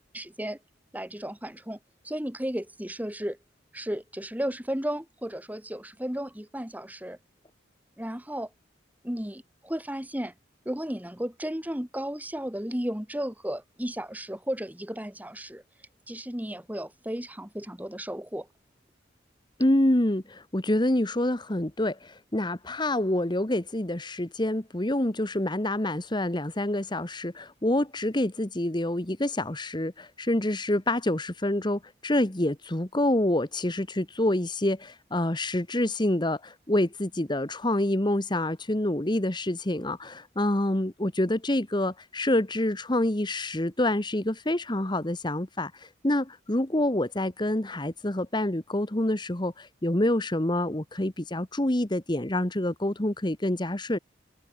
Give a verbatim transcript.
时间来这种缓冲，所以你可以给自己设置是就是六十分钟，或者说九十分钟，一个半小时。然后你会发现，如果你能够真正高效的利用这个一小时或者一个半小时，其实你也会有非常非常多的收获。嗯，我觉得你说的很对。哪怕我留给自己的时间不用就是满打满算两三个小时，我只给自己留一个小时，甚至是八九十分钟，这也足够我其实去做一些，呃，实质性的为自己的创意梦想而去努力的事情啊。嗯，我觉得这个设置创意时段是一个非常好的想法。那如果我在跟孩子和伴侣沟通的时候，有没有什么我可以比较注意的点，让这个沟通可以更加顺